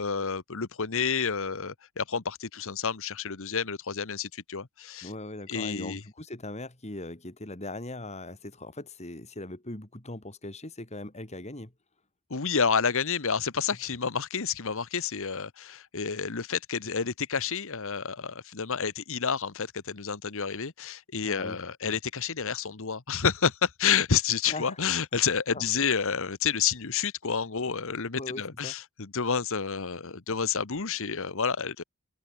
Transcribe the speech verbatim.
heu, le prenait, heu et après on partait tous ensemble chercher le deuxième et le troisième et ainsi de suite, tu vois? Ouais, ouais, d'accord et donc Et du coup, c'est ta mère qui, heu, qui était la dernière à à s'être en fait, c'est si elle avait pas eu beaucoup de temps pour se cacher, c'est quand même elle qui a gagné? Oui, alors elle a gagné, mais alors c'est pas ça qui m'a marqué. Ce qui m'a marqué, c'est, heu et le fait qu'elle elle était cachée, heu, finalement, elle était hilare, en fait, quand elle nous a entendus arriver et Ah heu, oui. elle était cachée derrière son doigt. Tu tu vois? Elle se elle D'accord. disait, heu, tu sais, le signe chute, quoi, en gros, heu, le Ouais, mettait ouais, de c'est ça. devant sa devant sa bouche et heu, voilà, elle